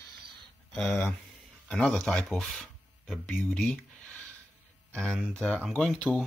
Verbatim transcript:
uh, another type of uh, beauty, and uh, I'm going to